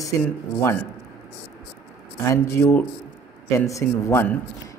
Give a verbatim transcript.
angiotensin one angiotensin one